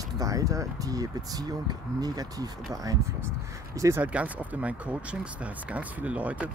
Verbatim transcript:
weiter die Beziehung negativ beeinflusst. Ich sehe es halt ganz oft in meinen Coachings, dass ganz viele Leute